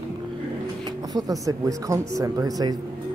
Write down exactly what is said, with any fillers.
I thought that said Wisconsin, but it says